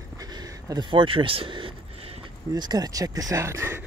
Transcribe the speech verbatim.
of the fortress. You just gotta check this out.